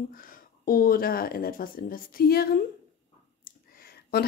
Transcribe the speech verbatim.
oder in etwas investieren. Und